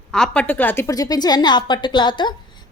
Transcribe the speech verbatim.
Half పట్టు cloth, ఇప్పుడు చూపించేవన్నీ half పట్టు క్లాత్.